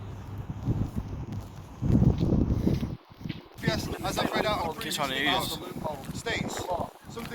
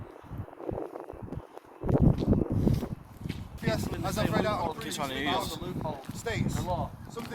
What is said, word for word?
Yes, as I read out. States.